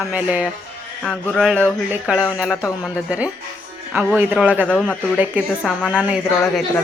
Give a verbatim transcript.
ಆಮೇಲೆ ಗುರಳ್ಳು ಹುಳ್ಳಿ ಕಾಳು ಅವನ್ನೆಲ್ಲ ತೊಗೊಂಬಂದಿದ್ದೆ ರೀ. ಅವು ಇದ್ರೊಳಗೆ ಅದಾವೆ ಮತ್ತು ಉಡಕ್ಕಿದ್ದು ಸಾಮಾನು ಇದ್ರೊಳಗೆ ಐತ್ರಿ.